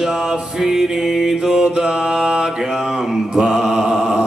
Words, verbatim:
Ha finito da campare.